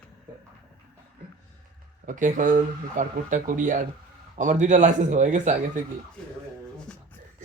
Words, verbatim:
ওকে এখন পার্কোরটা করি আর আমার দুইটা লাইসেন্স হয়ে গেছে আগে থেকে